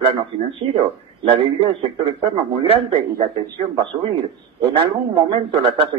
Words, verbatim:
plano financiero, la debilidad del sector externo es muy grande y la tensión va a subir. En algún momento la tasa